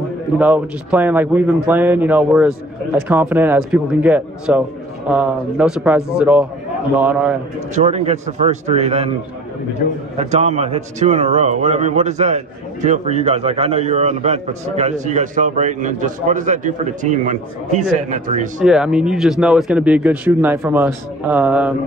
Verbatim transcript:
you know, just playing like we've been playing, you know, we're as, as confident as people can get. So um, no surprises at all, you know, on our end. Jordan gets the first three, then Adama hits two in a row. What, I mean, what does that feel for you guys? Like, I know you were on the bench, but you guys, you guys celebrating, and just what does that do for the team when he's yeah. hitting the threes? Yeah, I mean, you just know it's going to be a good shooting night from us. Um,